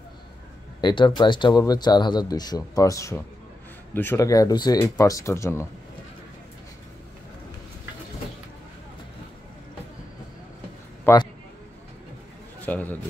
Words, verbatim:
এটার প্রাইসটা পড়বে চার হাজার দুইশো পাঁচশো দুশো টাকা অ্যাড হয়েছে এই পার্টসটার জন্য। চার হাজার